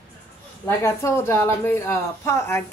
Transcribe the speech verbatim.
Like I told y'all, I made uh, I